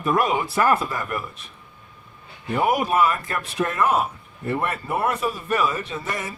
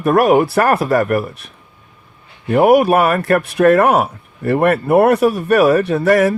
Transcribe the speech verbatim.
the road south of that village. The old line kept straight on. It went north of the village and then